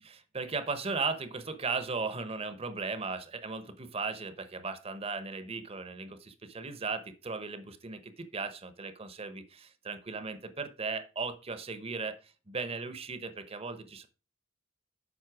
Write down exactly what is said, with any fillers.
Per chi è appassionato in questo caso non è un problema, s è molto più facile perché basta andare nelle edicole, nei negozi specializzati, trovi le bustine che ti piacciono, te le conservi tranquillamente per te. Occhio a seguire bene le uscite perché a volte ci so